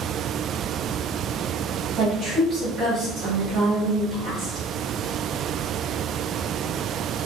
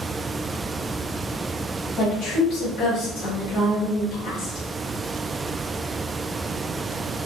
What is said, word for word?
like troops of ghosts on the drawing room past.